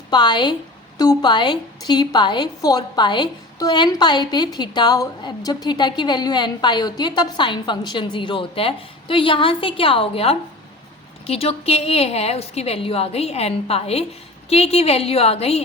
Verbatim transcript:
Pi, to pi, three pi, four pi, तो N पाई पे theta, जब थीटा की वैल्यू एन पाई होती है तब साइन फंक्शन ज़ीरो होता है। तो यहाँ से क्या हो गया कि जो के ए है उसकी वैल्यू आ गई एन पाई, के की वैल्यू आ गई